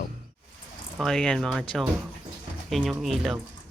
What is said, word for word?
Okay yan mga chong. Yan yung ilaw.